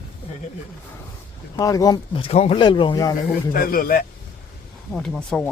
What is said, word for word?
ဟာဒီကောင်ဒီကောင်မလှည့်လို့တော့ရတယ်ဟုတ်တယ်ใช่สุดแหละဟာဒီမှာဆုံး